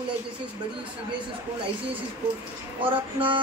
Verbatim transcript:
This is बड़ी C B S E school, आई C S E school और अपना